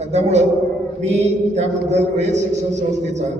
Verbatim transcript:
त्यामुळं मी त्याबद्दल रयत शिक्षण संस्थेचा